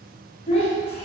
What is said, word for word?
Great